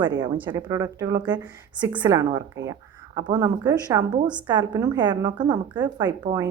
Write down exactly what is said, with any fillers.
വരെയാവും. ചെറിയ പ്രൊഡക്റ്റുകളൊക്കെ സിക്സിലാണ് വർക്ക് ചെയ്യുക. അപ്പോൾ നമുക്ക് ഷാമ്പൂ സ്കാൽപ്പിനും ഹെയറിനൊക്കെ നമുക്ക് ഫൈവ് പോയിൻറ്റ്